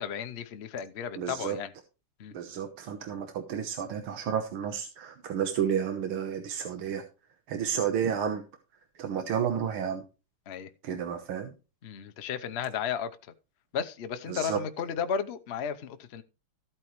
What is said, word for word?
سبعين دي في دي فئة كبيرة بتتابعه يعني. بالظبط مم. بالظبط. فانت لما تحط لي السعوديه تحشرها في النص، فالناس تقول يا عم ده هي دي السعوديه، هي دي السعوديه يا عم، طب ما يلا نروح يا عم، ايوه. كده بقى فاهم. مم. انت شايف انها دعاية اكتر، بس يا بس انت رغم بالظبط. كل ده برضو معايا في نقطة